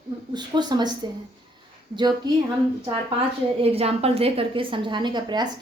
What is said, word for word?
उसको समझते हैं, जो कि हम चार पांच एग्जाम्पल दे करके समझाने का प्रयास